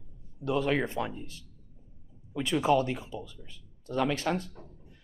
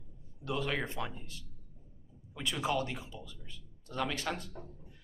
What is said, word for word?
Those are your fungi, which we call decomposers. Does that make sense?